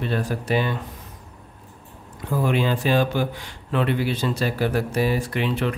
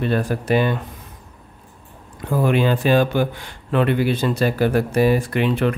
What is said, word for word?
जा सकते हैं और यहाँ से आप नोटिफिकेशन चेक कर सकते हैं, स्क्रीनशॉट